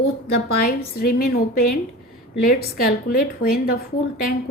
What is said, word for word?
Both the pipes remain opened. Let's calculate when the full tank